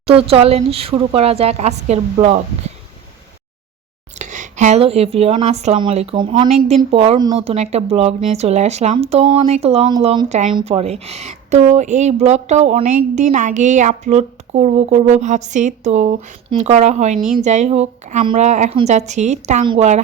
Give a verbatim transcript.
তো চলেন শুরু করা যাক আজকের ব্লগ। হ্যালো এভরিওয়ান, আসসালামু আলাইকুম। অনেক দিন পর নতুন একটা ব্লগ নিয়ে চলে আসলাম, তো অনেক লং লং টাইম পরে। তো এই ব্লগটাও অনেক দিন আগেই আপলোড করব করব ভাবছি, তো করা হয়নি। যাই হোক, আমরা এখন যাচ্ছি টাঙ্গুয়ার